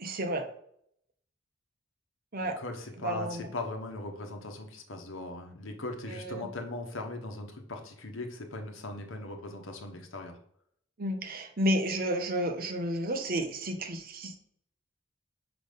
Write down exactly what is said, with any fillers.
Et c'est vrai. Ouais, L'école, c'est pas c'est ben pas vraiment une représentation qui se passe dehors, hein. L'école, tu es justement Mmh. tellement enfermé dans un truc particulier que c'est pas une ça n'est pas une représentation de l'extérieur. Mmh. Mais je je je le jure, c'est c'est tu